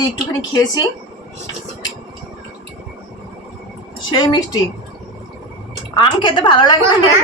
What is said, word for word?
একটুখানি খেয়েছি, সেই মিষ্টি। আম খেতে ভালো লাগে না?